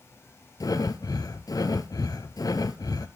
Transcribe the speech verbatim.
(no speech)